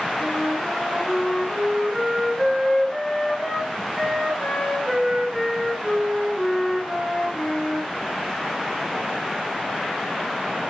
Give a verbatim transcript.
(no speech)